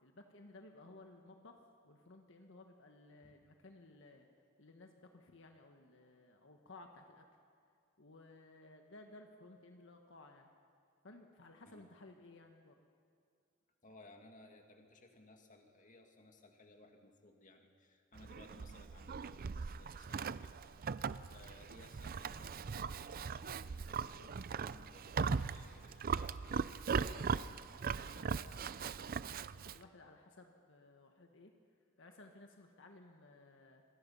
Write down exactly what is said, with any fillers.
الباك اند ده بيبقى هو المطبخ، والفرونت اند هو بيبقى المكان اللي الناس بتاكل فيه يعني، او او القاعه بتاعت الاكل. وده ده الفرونت اند اللي هو القاعه يعني. فانت على حسب انت حابب ايه يعني برضه. اه يعني انا طب انت شايف ان اسهل ايه اصلا اسهل حاجه الواحد المفروض يعني انا دلوقتي مثلا عندي ايه الواحد على حسب هو حابب ايه يعني. مثلا في ناس بتتعلم